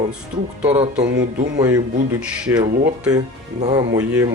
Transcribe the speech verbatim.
конструктора, тому, думаю, будуть ще лоти на моєму